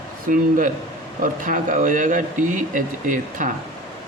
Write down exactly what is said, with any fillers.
सुंदर, और था का हो जाएगा टी एच ए, था।